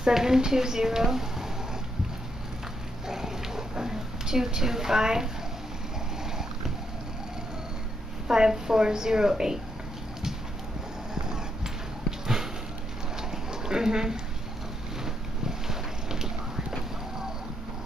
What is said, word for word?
seven two zero, two two five, five four zero eight. Mm-hmm.